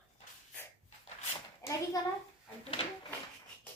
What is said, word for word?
এটা কি কালার?